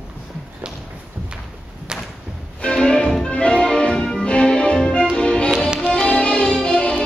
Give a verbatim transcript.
(no speech)